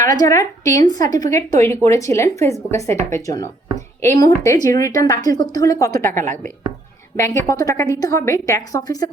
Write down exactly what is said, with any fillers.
যারা যারা ten certificate তৈরি করেছিলেন ফেসবুকের সেট আপের জন্য, এই মুহূর্তে জিরো রিটার্ন দাখিল করতে হলে কত টাকা লাগবে, ব্যাংকে কত টাকা দিতে হবে, ট্যাক্স অফিসে